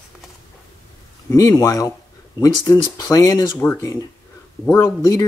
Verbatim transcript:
Meanwhile, Winston's plan is working. World leaders